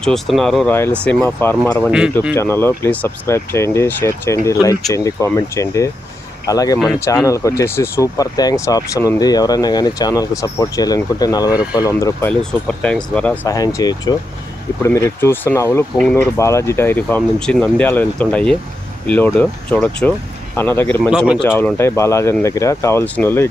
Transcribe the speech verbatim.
చూస్తున్నారు Rayalaseema farmer one YouTube channel. Please subscribe చేయండి, share చేయండి, లైక్ చేయండి, కామెంట్ చేయండి. అలాగే మన ఛానల్కి వచ్చేసి సూపర్ థ్యాంక్స్ ఆప్షన్ ఉంది. ఎవరైనా కానీ ఛానల్కి సపోర్ట్ చేయాలనుకుంటే నలభై రూపాయలు వంద రూపాయలు సూపర్ థ్యాంక్స్ ద్వారా సహాయం చేయొచ్చు. ఇప్పుడు మీరు చూస్తున్న ఆవులు పొంగనూరు బాలాజీ డైరీ ఫామ్ నుంచి నంద్యాల వెళ్తున్నాయి. ఈ లోడు చూడొచ్చు. అన్న దగ్గర మంచి మంచి ఆవులు ఉంటాయి బాలాజీ దగ్గర. కావాల్సిన వాళ్ళు